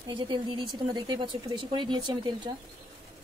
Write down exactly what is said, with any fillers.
এই যে তেল দিয়ে দিয়েছি, তোমরা দেখতেই পাচ্ছ একটু বেশি করে দিয়েছি আমি তেলটা।